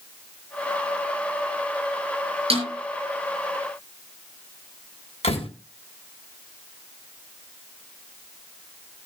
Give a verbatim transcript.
(no speech)